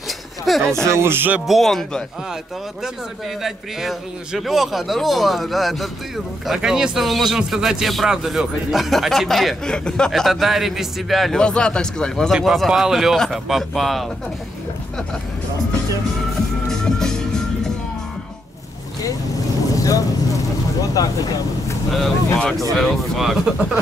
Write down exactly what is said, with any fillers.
Это уже лже-бондарь. А, это вот Хочется это... передать привет лже-бондарю. Леха, здорово, да, это ты. Ну, наконец-то мы можем сказать тебе правду, Леха, о тебе. Это Дарья без тебя, Леха. Глаза, так сказать, глаза, Ты глаза. попал, Леха, попал. Здравствуйте. Окей, все. Вот так хотя бы. Селфак, селфак.